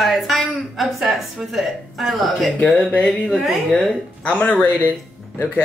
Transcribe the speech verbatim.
Guys, I'm obsessed with it. I love it. Looking good, baby. Looking right? good. I'm gonna rate it. Okay.